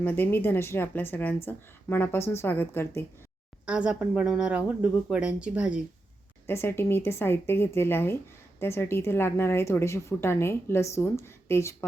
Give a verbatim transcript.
मध्ये मी धनश्री आपल्या सगळ्यांचं मनापासून स्वागत करते। आज आपण बनवणार आहोत डुबुक वड्यांची भाजी। त्यासाठी मी इथे साहित्य घेतलेले आहे। त्यासाठी इथे लागणार आहे थोडेसे फुटाणे, लसूण, तेजपात,